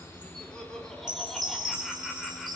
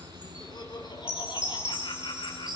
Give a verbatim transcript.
(no speech)